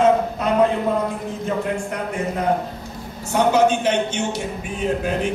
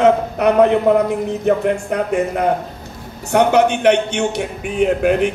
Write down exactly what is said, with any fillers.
Tama yung maraming media friends natin na somebody like you can be a very